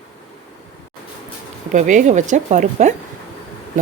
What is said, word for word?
இப்போ வேக வச்ச பருப்பை